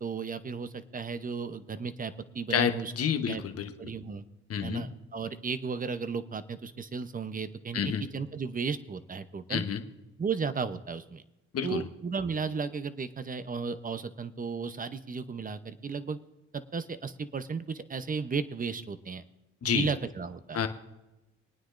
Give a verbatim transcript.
तो या फिर हो सकता है जो घर में चाय पत्ती बनी चाय हो, उसकी जी, चाय बिल्कुल, बिल्कुल। पड़ी हो, हुँ, है हुँ। ना? और एग वगैरह अगर लोग खाते हैं तो उसके सेल्स होंगे, तो कहीं न हुँ, कहीं हुँ। किचन का जो वेस्ट होता है हुँ, टोटल, हुँ। वो ज़्यादा होता है उसमें। तो बिल्कुल। पूरा मिला-जुला के अगर देखा जाए औ औसतन तो सारी चीज़ों को मिलाकर के लगभग सत्तर से अस्सी परसेंट कुछ ऐसे वेट वेस्ट होते हैं, जी। गीला कचरा होता है। हाँ,